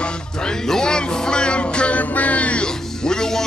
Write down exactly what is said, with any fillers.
The one fleeing K B with the one.